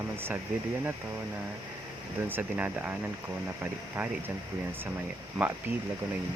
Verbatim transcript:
naman sa video na to na doon sa dinadaanan ko na pari-pari dyan po yan sa may Maapi, Lagonoy